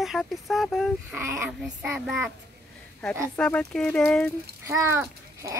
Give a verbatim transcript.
Happy Sabbath. Hi, happy Sabbath. Happy uh, Sabbath, Kaden. How?